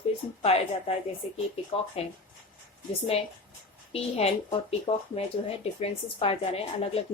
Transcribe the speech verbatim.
fish पाया जाता है, जैसे कि पीकॉक है, जिसमें पी हैन और पीकॉक में जो है डिफरेंसेस पाए जा रहे हैं, अलग अलग